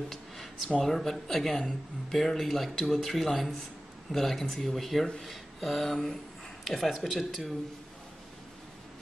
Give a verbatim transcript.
smaller, but again, barely like two or three lines that I can see over here. Um, if I switch it to